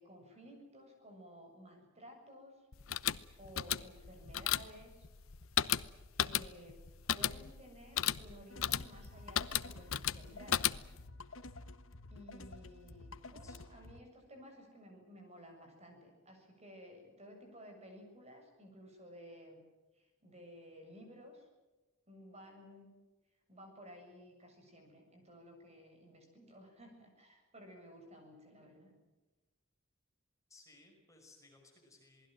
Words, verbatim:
conflictos como maltratos o enfermedades que pueden tener un origen más allá de la superficie viral. Y bueno, a mí estos temas es que me, me molan bastante. Así que todo tipo de películas, incluso de, de libros, van, van por ahí casi siempre en todo lo que investigo, porque me gusta mucho, la verdad. Sí, pues digamos que yo sí